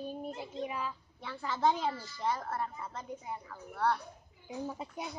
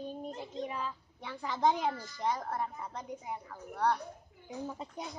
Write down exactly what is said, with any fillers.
Ini saya kira yang sabar ya Michelle, orang sabar disayang Allah. Terima kasih.